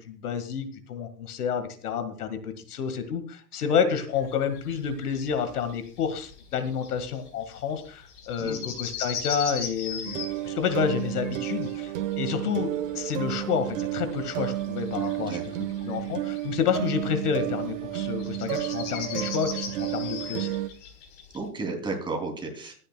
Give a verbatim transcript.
du basique, du thon en conserve et cetera, me faire des petites sauces et tout. C'est vrai que je prends quand même plus de plaisir à faire mes courses d'alimentation en France, heu, qu'au Costa Rica et hem, parce qu'en fait, voilà, j'ai mes habitudes et surtout, c'est le choix, en fait. Il y a très peu de choix, je trouvais, par rapport à ce que je pouvais trouver en France. Donc c'est pas ce que j'ai préféré, faire mes courses, heu, au Costa Rica, que ce soit en termes de choix, que ce soit en termes de prix aussi. OK, d'accord, OK.